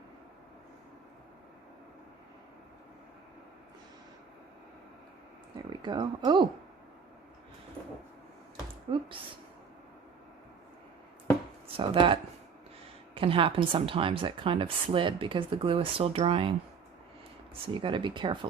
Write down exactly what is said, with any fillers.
There we go. Oh! Oops. So that can happen sometimes. It kind of slid because the glue is still drying. So you got to be careful